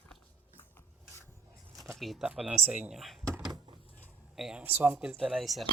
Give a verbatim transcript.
Pakita ko lang sa inyo. Ayan, swamp fertilizer.